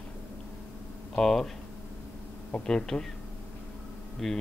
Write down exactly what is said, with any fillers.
or operator we